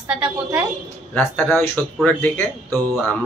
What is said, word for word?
রাস্তাটা কোথায়? রাস্তাটা ওই সোদপুরের দিকে। তো আমরা